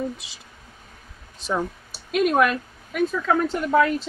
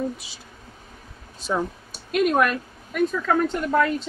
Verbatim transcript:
So, anyway, thanks for coming to the Bayou.